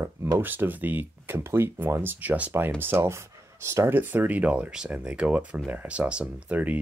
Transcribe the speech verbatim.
Most of the complete ones, just by himself, start at thirty dollars, and they go up from there. I saw some thirty